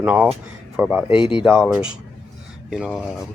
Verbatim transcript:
and all for about eighty dollars. You know, uh,